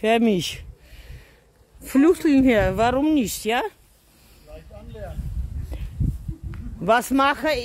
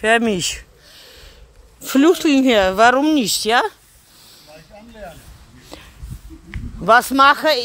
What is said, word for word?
Für mich. Flüchtling hier, warum nicht, ja? Was mache ich?